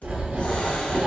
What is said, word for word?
(no speech)